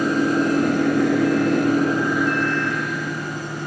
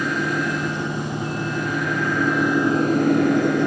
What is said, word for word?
(no speech)